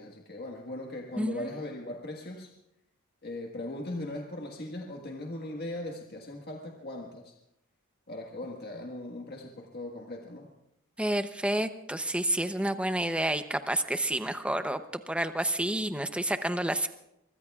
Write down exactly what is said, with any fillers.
Así que bueno, es bueno que cuando vayas a averiguar precios, eh, preguntes de una vez por las sillas o tengas una idea de si te hacen falta cuántas, para que bueno, te hagan un, un presupuesto completo, ¿no? Perfecto, sí, sí, es una buena idea y capaz que sí, mejor opto por algo así y no estoy sacando las